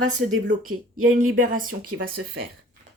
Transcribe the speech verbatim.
va se débloquer. Il y a une libération qui va se faire.